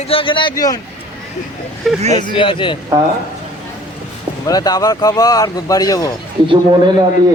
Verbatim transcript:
ঠিক আছে, বলে তো আবার খাবো আর বাড়ি যাবো, কিছু মনে না দিয়ে।